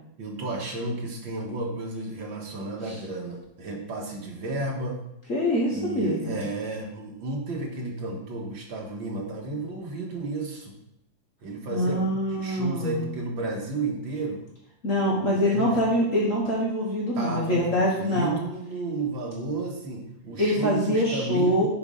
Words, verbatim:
Eu tô achando que isso tem alguma coisa relacionada à grana. Repasse de verba. Que isso, e, é, não teve aquele cantor, Gustavo Lima, estava envolvido nisso. Ele fazia ah. shows aí pelo Brasil inteiro. Não, mas ele não estava ele não estava envolvido, não. Na verdade, não. Um valor, assim, ele fazia show.